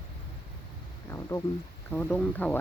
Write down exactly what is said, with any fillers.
เขาดงเขาดงเขา